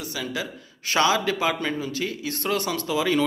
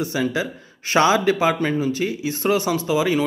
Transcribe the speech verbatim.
centre SHAR department నుంచి ఇస్రో సంస్థ వారు